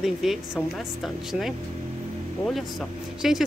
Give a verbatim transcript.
Podem ver, são bastante, né? Olha só. Gente,